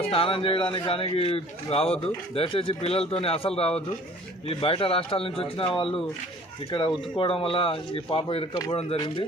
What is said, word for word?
స్నానం చేయడానికి కానీ రావద్దు, దయచేసి పిల్లలతోనే అసలు రావద్దు. ఈ బయట రాష్ట్రాల నుంచి వచ్చిన వాళ్ళు ఇక్కడ ఉతుక్కోవడం వల్ల ఈ పాప ఇరుక్కపోవడం జరిగింది.